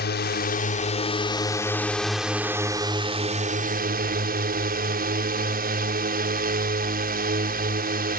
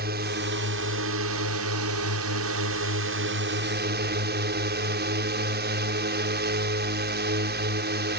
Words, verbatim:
(no speech)